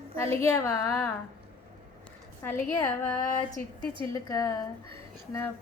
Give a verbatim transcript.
అలిగావా అలిగావా చిట్టి చిలుక నా